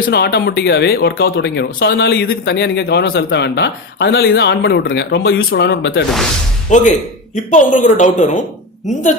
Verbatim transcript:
ஆட்டோமேட்டிக்காவே work ஆக தொடங்கிடும். So அதனால இதுக்கு தனியா நீங்க கவனம் செலுத்த வேண்டாம். அதனால இதை ஆன் பண்ணி விட்டுருங்க. ரொம்ப யூஸ்ஃபுல்லான ஒரு மெத்தட். ஓகே, இப்போ உங்களுக்கு ஒரு டவுட் வரும், இந்த